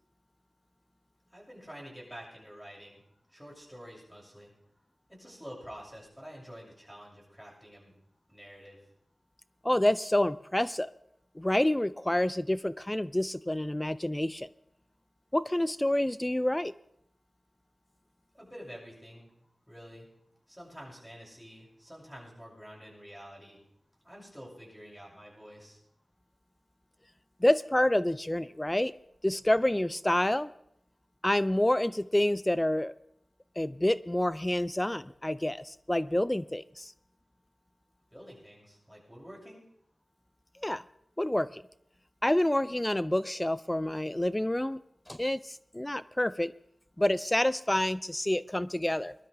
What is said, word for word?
I've been trying to get back into writing, short stories mostly. It's a slow process, but I enjoy the challenge of crafting a narrative. Oh, that's so impressive. Writing requires a different kind of discipline and imagination. What kind of stories do you write? A bit of everything, really. Sometimes fantasy, sometimes more grounded in reality. I'm still figuring out my voice. That's part of the journey, right? Discovering your style. I'm more into things that are a bit more hands on, I guess, like building things. Building things like woodworking? Yeah, woodworking. I've been working on a bookshelf for my living room. It's not perfect, but it's satisfying to see it come together.